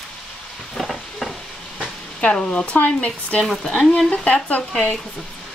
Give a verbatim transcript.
Got a little thyme mixed in with the onion, but that's okay because it's